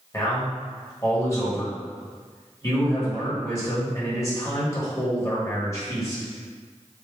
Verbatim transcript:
Now, all is over. You have learned wisdom, and it is time to hold our marriage feast.